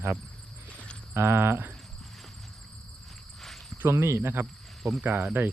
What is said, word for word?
ครับช่วงนี้นะครับผมก็ได้